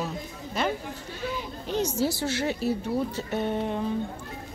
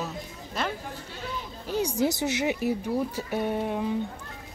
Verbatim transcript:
Да? И здесь уже идут э,